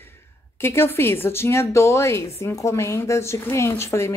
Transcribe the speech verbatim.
O que que eu fiz? Eu tinha dois encomendas de cliente. Falei,